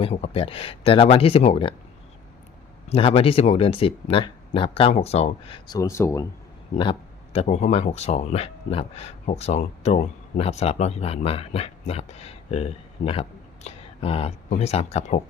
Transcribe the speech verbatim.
หกกับแปดแต่ละวันที่สิบหกเนี่ยนะครับวันที่สิบหกเดือนสิบนะนะครับเก้า หก สอง ศูนย์ ศูนย์นะครับแต่ผมเข้ามาหกสิบสองนะนะครับหกสิบสองตรงนะครับสลับรอบที่ผ่านมานะนะครับเออนะครับอ่าผมให้สามกับหก